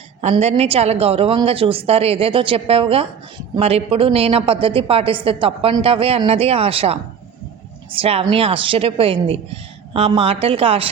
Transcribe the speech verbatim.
అందరినీ చాలా గౌరవంగా చూస్తారు. ఏదేదో చెప్పావుగా, మరి ఇప్పుడు నేను ఆ పద్ధతి పాటిస్తే తప్పంటావే అన్నది ఆశ. శ్రావణి ఆశ్చర్యపోయింది. ఆ మాటలకు ఆశ